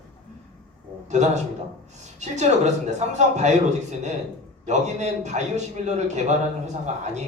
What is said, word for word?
오, 대단하십니다. 실제로 그렇습니다. 삼성 바이오로직스는 여기는 바이오시밀러를 개발하는 회사가 아니에요.